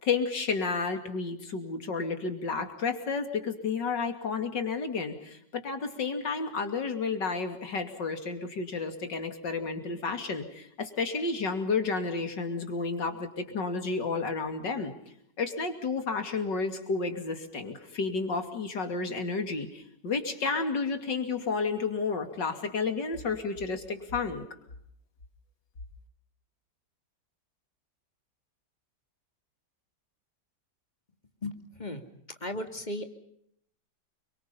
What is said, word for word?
Think Chanel tweed suits or little black dresses because they are iconic and elegant. But at the same time, others will dive headfirst into futuristic and experimental fashion, especially younger generations growing up with technology all around them. It's like two fashion worlds coexisting, feeding off each other's energy. Which camp do you think you fall into more, classic elegance or futuristic funk? Hmm. I would say